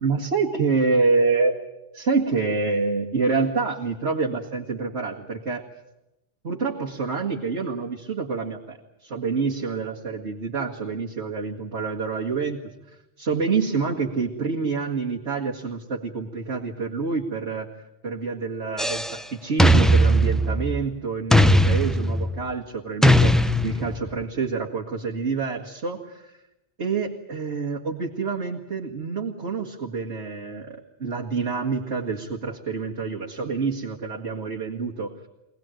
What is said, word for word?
Ma sai che, sai che in realtà mi trovi abbastanza impreparato perché purtroppo sono anni che io non ho vissuto con la mia pelle. So benissimo della storia di Zidane, so benissimo che ha vinto un pallone d'oro alla Juventus, so benissimo anche che i primi anni in Italia sono stati complicati per lui per, per via del, del tatticismo, dell'ambientamento, il nuovo paese, il nuovo calcio, probabilmente il calcio francese era qualcosa di diverso. E eh, obiettivamente non conosco bene la dinamica del suo trasferimento alla Juve. So benissimo che l'abbiamo rivenduto